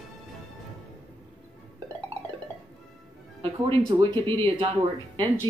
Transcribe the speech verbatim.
According to Wikipedia dot org, M G